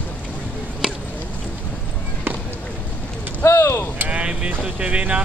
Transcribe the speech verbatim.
Oh! Hai visto Cevina?